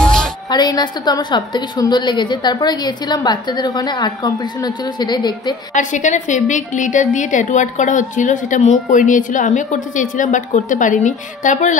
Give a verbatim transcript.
আর এই নাচটা তো আমার সব থেকে সুন্দর লেগেছে। তারপরে গিয়েছিলাম বাচ্চাদের ওখানে আর্ট কম্পিটিশন হচ্ছিল সেটাই দেখতে। আর সেখানে ফেব্রিক গ্লিটার দিয়ে ট্যাটু আর্ট করা হচ্ছিল, সেটা মো করে নিয়েছিল, আমিও করতে চেয়েছিলাম বাট করতে পারিনি। তারপরে